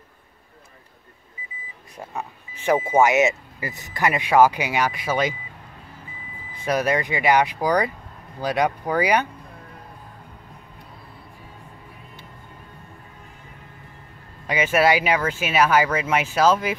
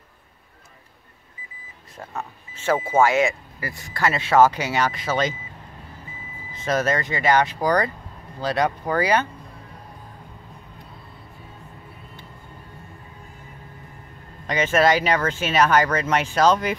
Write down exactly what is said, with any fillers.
So, so quiet. It's kind of shocking, actually. So there's your dashboard, lit up for you. Like I said, I'd never seen a hybrid myself before.